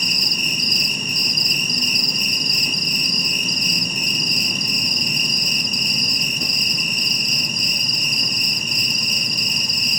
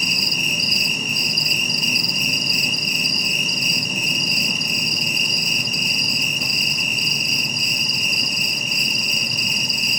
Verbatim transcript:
(no speech)